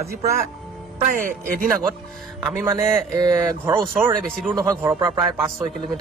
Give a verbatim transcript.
আজি পৰা প্ৰায় এদিন আগত আমি মানে ঘৰৰ ওচৰৰে বেছি দূৰ নহয় ঘৰৰ পৰা প্ৰায় পাঁচ ছয় কিলোমিটাৰ